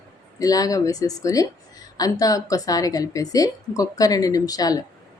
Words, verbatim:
ఇలాగ వేసేసుకొని అంతా ఒక్కసారి కలిపేసి ఇంకొక రెండు నిమిషాలు